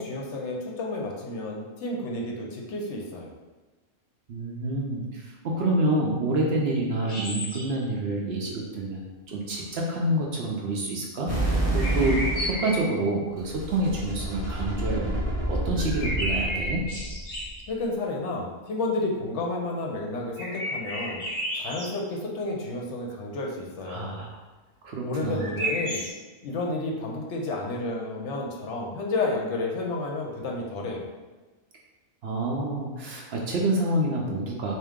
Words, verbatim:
중요성에 초점을 맞추면 팀 분위기도 지킬 수 있어요. 음. 어 그러면 오래된 일이나 이미 끝난 일을 예시로 들면 좀 집착하는 것처럼 보일 수 있을까? 또 효과적으로 그 소통의 중요성을 강조하려면 어떤 시기를 골라야 돼? 최근 사례나 팀원들이 공감할 만한 맥락을 선택하면 자연스럽게 소통의 중요성을 강조할 수 있어요. 아, 오래된 그렇구나. 문제는 이런 일이 반복되지 않으려면처럼 현재와 연결해 설명하면 부담이 덜해요. 아, 아, 최근 상황이나 모두가